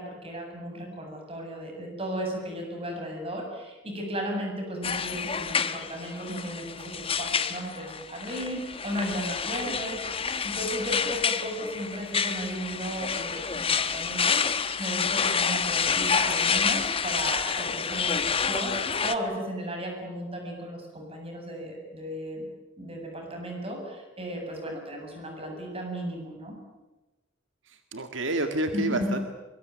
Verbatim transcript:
porque era como un recordatorio de, de todo eso que yo tuve alrededor y que claramente pues muchos de los departamentos no tienen esos espacios, ¿no? Desde jardín o no hay zonas verdes. Entonces yo poco a poco siempre fui conociendo los departamentos, me dedico para o a veces en el área común también con los compañeros de, de, del departamento, eh, pues bueno, tenemos una plantita mínimo, ¿no? Ok, ok, ok, bastante.